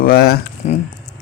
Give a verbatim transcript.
Wah. Hmm.